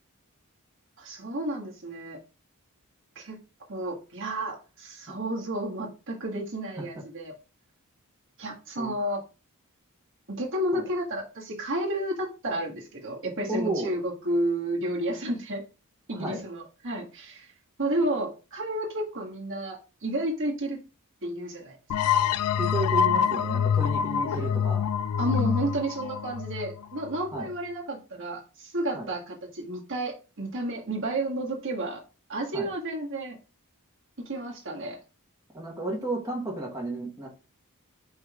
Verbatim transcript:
あ、そうなんですね。結構、いや、想像全くできない味で。いや、そお、の、ゲテモノ系お、だったら、私、カエルだったらあるんですけど、やっぱりそれもお中国料理屋さんで、イギはい。リスの。はい。まあでも、カエルは結構みんな意外といけるって言うじゃないですか。意外と言いますよね。なんか鶏肉に似てるとか。あ、もう本当にそんな感じで、な、何もはい。言われなかったら、はい。姿、形、見たい、見た目、見栄えを除けば、味はい。は全然いけましたね。あ、なんか割と淡白な感じになっ